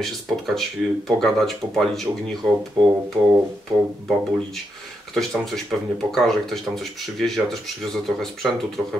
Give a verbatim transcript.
się spotkać, pogadać, popalić ognicho, po, po, pobabulić. Ktoś tam coś pewnie pokaże, ktoś tam coś przywiezie, ja też przywiozę trochę sprzętu, trochę